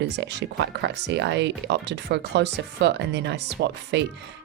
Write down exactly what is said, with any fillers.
is actually quite cruxy. I opted for a closer foot and then I swapped feet